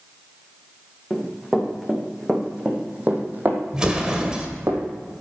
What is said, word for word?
(no speech)